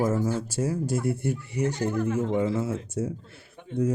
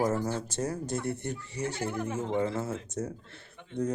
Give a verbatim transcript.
পড়ানো হচ্ছে যে দিদির বিয়ে সেই দিদিকে পড়ানো হচ্ছে।